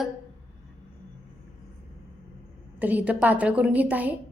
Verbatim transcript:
तर इथं पातळ करून घेत आहे.